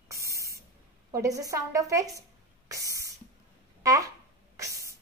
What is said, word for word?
X. What is the sound of X? X. A. X.